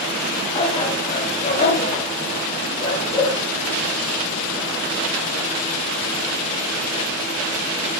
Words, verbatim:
(no speech)